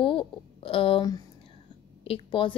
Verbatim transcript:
एक पॉजिटिव